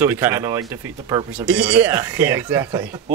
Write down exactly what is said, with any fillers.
So it kind of like defeat the purpose of doing yeah, it. Yeah, yeah, exactly.